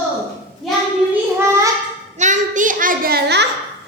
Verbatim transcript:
Yang dilihat nanti adalah